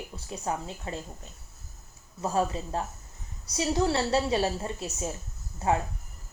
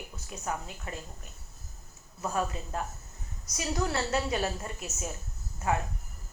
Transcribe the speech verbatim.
उसके सामने खड़े हो गए। वह वृंदा सिंधु नंदन जलंधर के सिर, धड़,